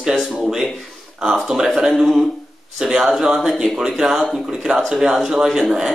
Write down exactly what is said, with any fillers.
smlouvy a v tom referendum se vyjádřila hned několikrát, několikrát se vyjádřila, že ne.